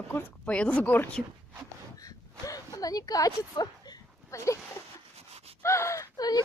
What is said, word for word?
Куртку поеду с горки. Она не катится. Блин. Она не